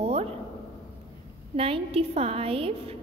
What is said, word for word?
ninety-five,